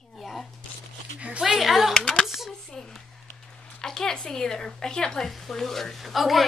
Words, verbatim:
Yeah. Her Wait, flute. I don't. I was gonna sing. I can't sing either. I can't play flute or. Okay.